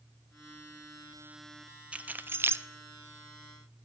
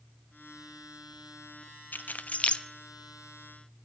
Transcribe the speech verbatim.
(no speech)